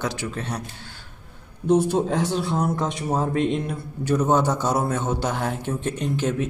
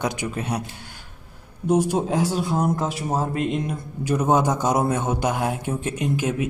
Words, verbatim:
कर चुके हैं। दोस्तों अहसन खान का शुमार भी इन जुड़वा अदाकारों में होता है क्योंकि इनके भी